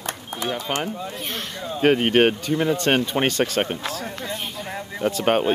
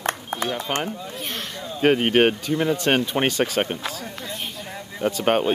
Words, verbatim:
Did you have fun? Yeah. Good, you did two minutes and twenty-six seconds. That's about what